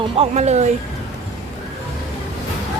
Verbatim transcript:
หอมออกมาเลย